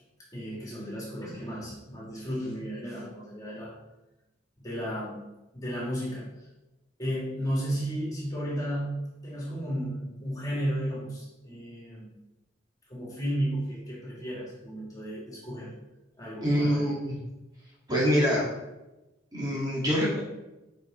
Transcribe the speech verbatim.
eh, que son de las cosas que más, más disfruto en mi vida en general, más allá de la, de la, de la música. Eh, no sé si, si tú ahorita tengas como un, un género, digamos, eh, como fílmico que, que prefieras al momento de, de escoger algo para ver. Mm, pues mira, mm, yo